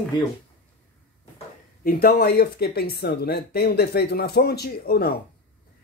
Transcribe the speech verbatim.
deu. Então aí eu fiquei pensando, né? Tem um defeito na fonte ou não?